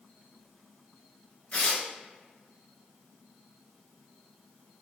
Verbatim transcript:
(no speech)